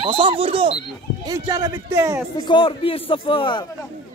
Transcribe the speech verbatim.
Hasan vurdu. İlk yarı bitti. Skor bir sıfır.